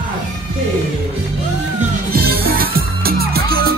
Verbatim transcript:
(no speech)